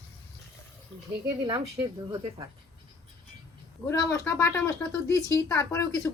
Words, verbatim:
ঢেকে দিলাম, সেদ্ধ হতে থাক। গুঁড়া মশলা বাটা মশলা তো দিছি, তারপরেও কিছু